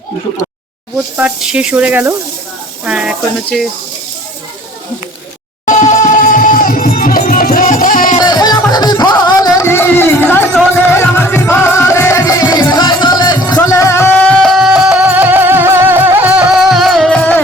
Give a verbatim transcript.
ভাগবত পাঠ শেষ হয়ে গেল, এখন হচ্ছে